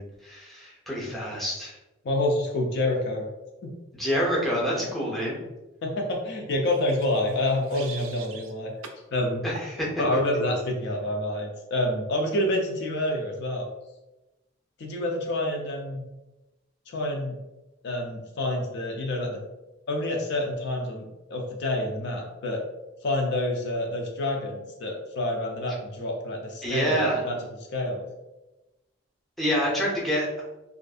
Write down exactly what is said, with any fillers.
pretty fast. My horse was called Jericho. Jericho, that's a cool name. Yeah, God knows why. Uh, honestly, I have no idea why. Um, but I remember that sticking out of my mind. Um, I was going to mention to you earlier as well. Did you ever try and um, try and um, find the, you know, like the, only at certain times of, of the day in the map, but find those uh, those dragons that fly around the map and drop like the scale, yeah. the magical scales? Yeah, I tried to get